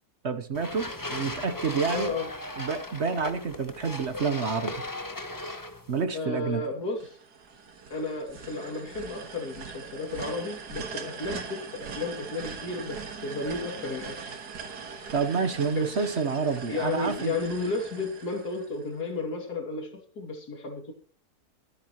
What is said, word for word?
طب سمعته؟ متأكد يعني؟ ب- باين عليك انت بتحب الافلام العربي، مالكش في الاجنبي. آه بص، انا في الع- انا بحب اكتر المسلسلات العربي، بس الافلام شفت افلام اجنبي كتير، بس بميل اكتر للأكشن. طب ماشي، لو مسلسل عربي انا يعني عارف. يعني بمناسبة ما انت قلت اوبنهايمر مثلا، انا شفته بس ما حبيتهوش.